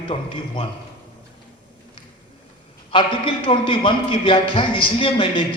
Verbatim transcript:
इक्कीस आर्टिकल इक्कीस की व्याख्या इसलिए मैंने की